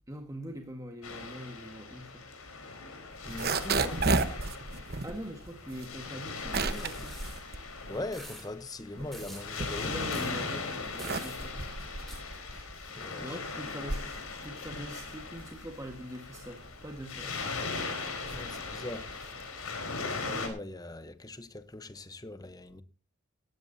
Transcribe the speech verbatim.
Non, Convo il est pas mort, il est mort, non, il est mort une fois. Ah non, mais je crois que contre Adis, il est mort. Ouais, contre Adis, il est mort, il a mangé de la non, tu peux faire résister qu'une seule fois par les boules de cristal, pas deux fois. C'est bizarre. Non, là, il y, y a quelque chose qui a cloché, c'est sûr, là, il y a une...